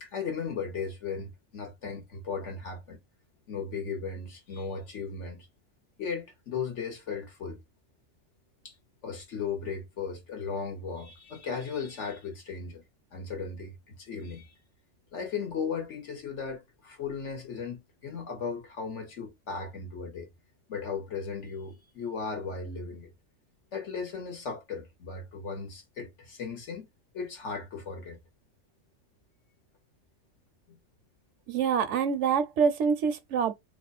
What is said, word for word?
I remember days when nothing important happened, no big events, no achievements. Yet those days felt full. A slow breakfast, a long walk, a casual chat with stranger, and suddenly it's evening. Life in Goa teaches you that fullness isn't, you know, about how much you pack into a day, but how present you you are while living it. That lesson is subtle, but once it sinks in, it's hard to forget. Yeah, and that presence is prop